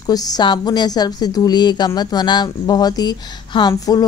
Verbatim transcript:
को साबुन या सर्फ से धुलिएगा मत, वरना बहुत ही हार्मफुल